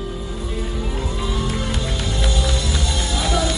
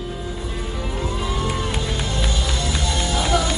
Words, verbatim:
(no speech)